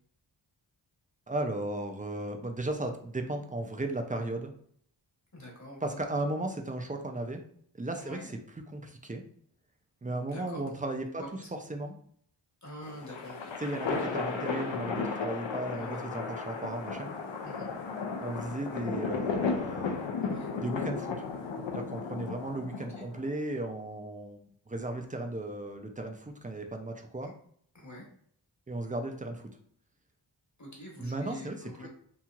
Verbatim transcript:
Alors, heu, bah, déjà, ça va dépendre en vrai de la période. D'accord, Parce OK. qu'à un moment, c'était un choix qu'on avait. Là, c'est vrai que Ouais. c'est plus compliqué, mais à un moment où D'accord, on travaillait pas pourquoi? tous forcément, Ah d'accord, OK. tu sais, il y en avait qui étaient en intérim, il y en avait d'autres qui travaillaient pas, il y en avait d'autres qui faisaient encore chez leurs parents, machin. Mmh mh. On faisait des, heu, Ouais. des week-end foot. C'est-à-dire qu'on prenait vraiment le week-end OK. complet et on réservait le terrain de le terrain de foot quand il y avait pas de match ou Mmh. quoi Ouais. et on se gardait le terrain de foot. OK, vous Maintenant, c'est jouiez vrai que c'est plus